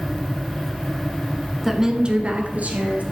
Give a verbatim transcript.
Thutman drew back the chair